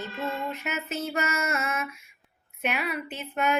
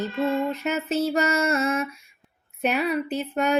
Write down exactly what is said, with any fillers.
భూష Shiva శాంతి స్వరూప